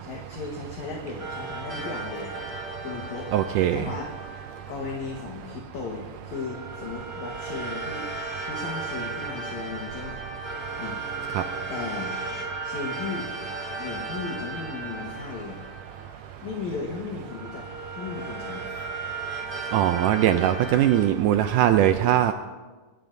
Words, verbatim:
ใช้ใช้ใช้ใช้แลกเปลี่ยนใช้ได้ทุกอย่างเลยคือครบโอเคกรณีของคริปโตคือสมมติบล็อกเชนที่สร้างเชนที่มาเชนหนึ่งใช่ไหมครับแต่เชนที่เหรียญที่จะไม่มีมูลค่าเลยไม่มีเลยไม่มีคนรู้จักไม่มีคนใช้อ๋อเหรียญเราก็จะไม่มีมูลค่าเลยถ้า